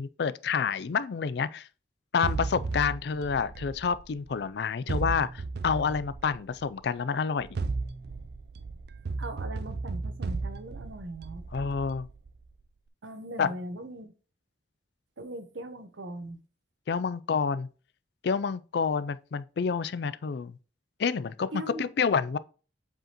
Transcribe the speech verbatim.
เปิดขายบ้าง อะไรเงี้ย ตามประสบการณ์เธออะ เธอชอบกินผลไม้ เธอว่าเอาอะไรมาปั่นผสมกันแล้วมันอร่อย? เอาอะไรมาปั่นผสมกันแล้วมันอร่อยเหรอ? เออ อา หนึ่แตง ่ เลยต้องมี ต้องมีแก้วมังกร แก้วมังกร แก้วมังกรมัน มันเปรี้ยวใช่ไหมเธอ? เอ๊ะ หรือมันก็ แกม้ันว ก็เปรี้ยว ๆ หวาน ๆ